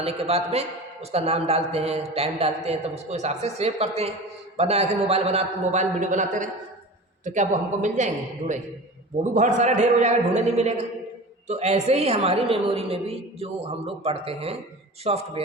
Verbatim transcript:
बनाने के बाद में उसका नाम डालते हैं, टाइम डालते हैं, तब उसको हिसाब से सेव करते हैं। बना ऐसे मोबाइल बना मोबाइल वीडियो बनाते रहे तो क्या वो हमको मिल जाएंगे ढूंढे? वो भी बहुत सारा ढेर हो जाएगा, ढूंढे नहीं मिलेगा। तो ऐसे ही हमारी मेमोरी में भी जो हम लोग पढ़ते हैं सॉफ्टवेयर